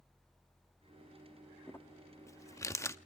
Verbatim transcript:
(no speech)